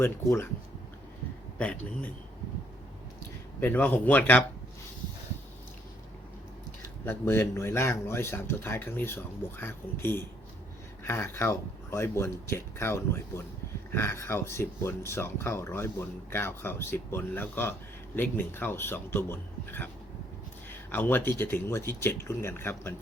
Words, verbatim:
เพื่อนกู้หลังแปดหนึ่งหนึ่งเป็นว่าหกงวดครับหลักหมื่นหน่วยล่างร้อยสามสุดท้ายครั้งที่สองบวกห้าคงที่ห้าเข้าร้อยบนเจ็ดเข้าหน่วยบนห้าเข้าสิบบนสองเข้าร้อยบนเก้าเข้าสิบบนแล้วก็เลขหนึ่งเข้าสองตัวบนนะครับเอางวดที่จะถึงงวดที่เจ็ดรุ่นกันครับวัน